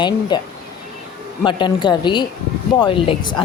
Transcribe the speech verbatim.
And mutton curry, boiled eggs.